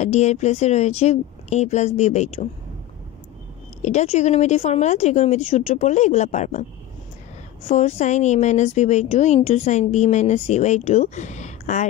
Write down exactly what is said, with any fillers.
আর D এর প্লেসে রয়েছে এ প্লাস বি বাই টু। এটা ট্রিগোনোমেট্রি ফর্মুলা, ট্রিগোনোমেট্রি সূত্র পড়লে এগুলো পারবা। Four sine A minus B by two into sign B minus C by two, R